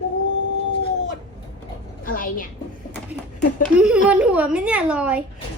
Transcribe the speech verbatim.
พูดอะไรเนี่ยมันหัวไม่เนี่ยลอย